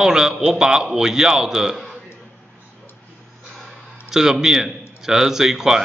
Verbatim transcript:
后呢，我把我要的这个面，假设这一块。